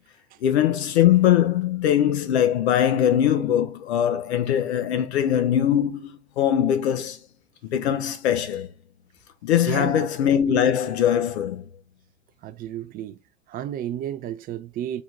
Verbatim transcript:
Even simple things like buying a new book or enter, uh, entering a new home because becomes special. These Yes, habits make life joyful. absolutely. And the Indian culture, they